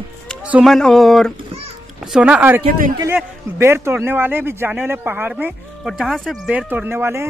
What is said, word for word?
सुमन और सोना आ रखी है, तो इनके लिए बेर तोड़ने वाले हैं, भी जाने वाले पहाड़ में, और जहाँ से बेर तोड़ने वाले हैं